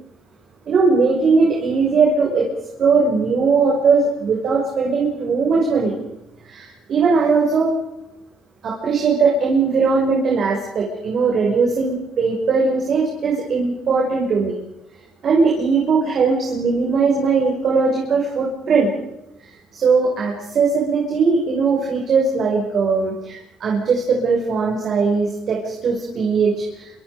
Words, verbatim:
you know, making it easier to explore new authors without spending too much money. Even I also appreciate the environmental aspect. You know, reducing paper usage is important to me, and ebook helps minimize my ecological footprint. So accessibility, you know, features like um, adjustable font size, text to speech,